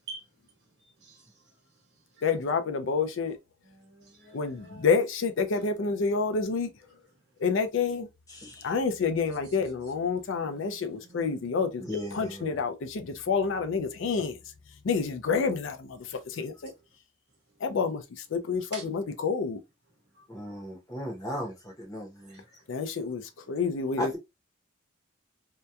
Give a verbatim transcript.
That dropping the bullshit. When that shit that kept happening to y'all this week in that game, I ain't see a game like that in a long time. That shit was crazy. Y'all just yeah. punching it out. The shit just falling out of niggas' hands. Niggas just grabbed it out of motherfuckers' hands. That ball must be slippery as fuck. It must be cold. Mm, I don't fucking know, man. That shit was crazy. I,